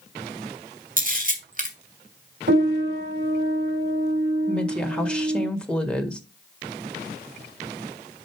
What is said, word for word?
Mitya, how shameful it is.